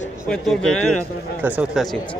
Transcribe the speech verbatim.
تلاتة وثلاثين